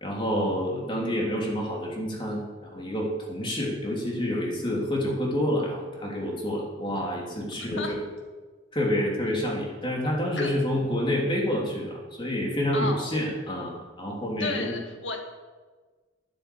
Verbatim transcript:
然后当地也没有什么好的中餐，然后一个同事，尤其是有一次喝酒喝多了，然后他给我做的，哇，一次吃了就特别特别上瘾。但是他当时是从国内背过去的，所以非常有哦。限，啊，然后后面对，我